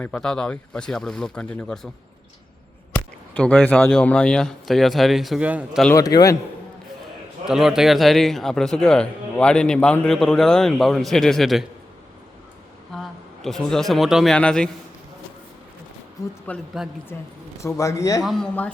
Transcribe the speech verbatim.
પતાવતો આવી પછી આપણે બ્લોગ કન્ટિન્યુ કરશું. તો ગાઈસ આ જો હમણાં અહીંયા તૈયાર થઈ રહી, શું કહેવાય તલવટ કહેવાય ને, તલવટ તૈયાર થઈ રહી. આપણે શું કહેવાય વાડીની બાઉન્ડ્રી ઉપર ઉડાડવા ને, બાઉન્ડ્રી સેટે સેટે. તો શું થશે મોટો મેં આનાથી? ભૂત પલિત ભાગી જાય. શું ભાગી જાય?